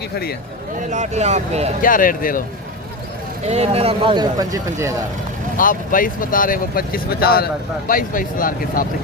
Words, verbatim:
की खड़ी है ये लाठी आप पे है। क्या रेट दे रहे हो? एक मेरा पच्चीस पच्चीस हजार। आप बाईस बता रहे हो, वो पच्चीस बता रहे, बाईस बाईस हजार के हिसाब से